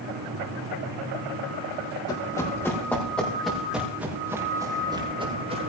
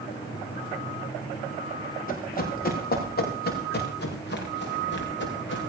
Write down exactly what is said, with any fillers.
(no speech)